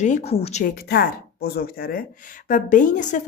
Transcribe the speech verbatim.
کوچکتر بزرگتره و بین صفر